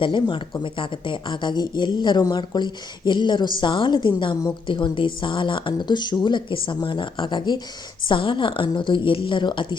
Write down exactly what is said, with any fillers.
ದಲ್ಲೇ ಮಾಡ್ಕೊಬೇಕಾಗತ್ತೆ. ಹಾಗಾಗಿ ಎಲ್ಲರೂ ಮಾಡ್ಕೊಳ್ಳಿ. ಎಲ್ಲರೂ ಸಾಲದಿಂದ ಮುಕ್ತಿ ಹೊಂದಿ. ಸಾಲ ಅನ್ನೋದು ಶೂಲಕ್ಕೆ ಸಮಾನ. ಹಾಗಾಗಿ ಸಾಲ ಅನ್ನೋದು ಎಲ್ಲರೂ ಅತಿ